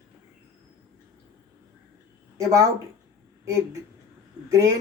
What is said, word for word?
about a grain